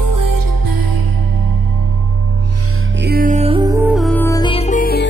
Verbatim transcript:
You